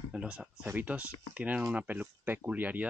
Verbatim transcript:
Los cebitos tienen una peculiaridad